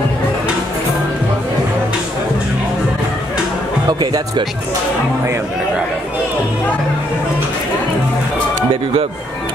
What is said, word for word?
Okay, that's good. I am gonna grab it. Baby, good.